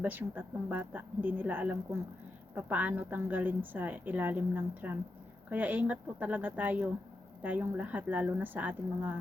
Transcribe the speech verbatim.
Bas yung tatlong bata, hindi nila alam kung paano tanggalin sa ilalim ng tram. Kaya ingat po talaga tayo, tayong lahat, lalo na sa ating mga